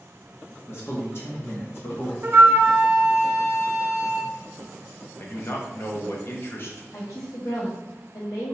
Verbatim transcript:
I'm spoken ten minutes before. I do not know what interest. I kissed the girl, and they